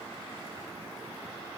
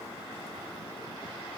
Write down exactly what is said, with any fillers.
(no speech)